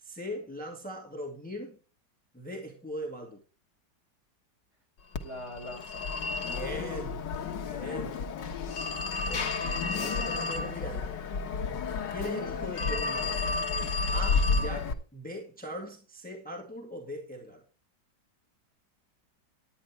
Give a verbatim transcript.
C. Lanza Draupnir. D. Escudo de Baldur. La lanza. Bien. Bien. ¿Quién es el hijo de John Knox? A. Jack. B. Charles. C. Arthur o D. Edgar.